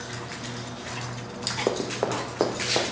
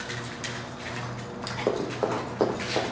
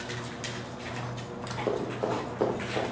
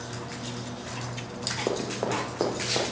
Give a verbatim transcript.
(no speech)